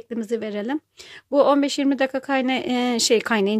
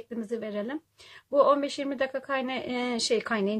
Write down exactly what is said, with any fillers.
şeklimizi verelim. Bu on beş yirmi dakika kayna şey kaynayınca